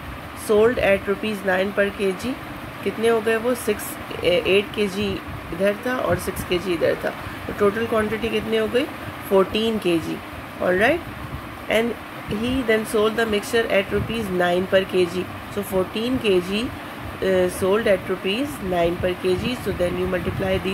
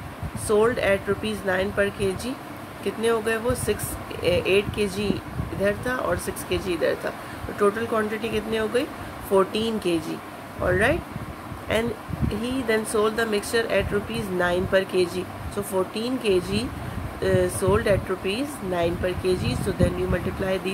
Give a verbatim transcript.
Sold at rupees nine पर के जी। कितने हो गए वो, सिक्स एट के जी इधर था और सिक्स के जी इधर था, तो टोटल क्वांटिटी कितनी हो गई, फोर्टीन के जी। All right, and he then sold the mixture eight rupees nine पर के जी। सो फोर्टीन के जी सोल्ड एट रुपीज़ नाइन पर के जी। So then you multiply the